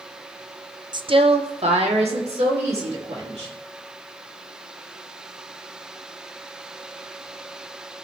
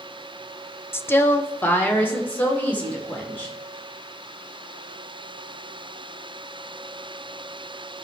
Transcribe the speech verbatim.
Still, fire isn't so easy to quench.